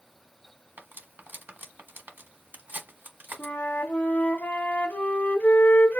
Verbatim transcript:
(no speech)